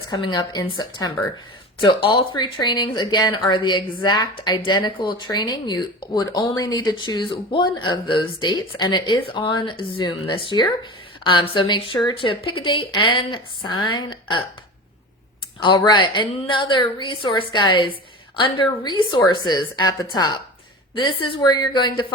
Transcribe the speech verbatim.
coming up in September. So all three trainings, again, are the exact identical training. You would only need to choose one of those dates, and it is on Zoom this year. Um, so make sure to pick a date and sign up. All right, another resource, guys, under resources at the top. This is where you're going to find